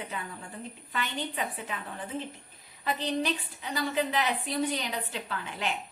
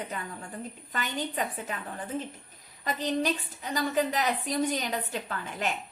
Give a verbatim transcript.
ആണെന്നുള്ളതും കിട്ടി, finite subset ആണെന്നുള്ളതും കിട്ടി. Okay, next നമുക്ക് എന്താ അസ്യൂം ചെയ്യേണ്ട സ്റ്റെപ്പാണ് അല്ലെ.